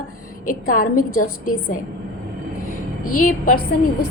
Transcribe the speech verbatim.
एक कार्मिक जस्टिस है। ये पर्सन उस